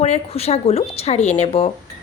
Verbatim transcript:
পরের খোসাগুলো ছাড়িয়ে নেব।